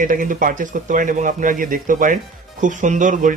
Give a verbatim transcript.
এটা কিন্তু পারচেজ করতে পারেন এবং আপনারা গিয়ে দেখতে পারেন। খুব সুন্দর